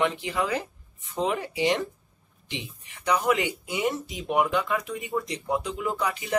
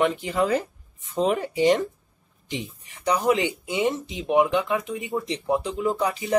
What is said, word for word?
মান কি হবে ফোর এন টি। তাহলে এন টি বর্গাকার তৈরি করতে কতগুলো কাঠি